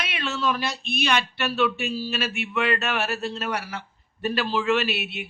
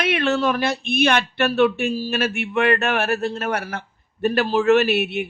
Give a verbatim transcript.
ഉള്ളതെന്ന് പറഞ്ഞാൽ ഈ അറ്റം തൊട്ട് ഇങ്ങനെ ഇവിടെ വരെ ഇതിങ്ങനെ വരണം, ഇതിന്റെ മുഴുവൻ ഏരിയ